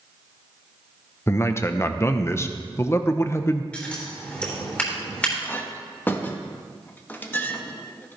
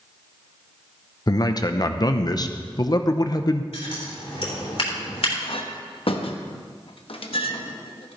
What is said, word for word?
The knight had not done this, the lever would have been